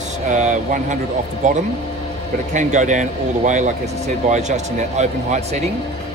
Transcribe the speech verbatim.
uh, one hundred off the bottom, but it can go down all the way, like as I said, by adjusting that open height setting.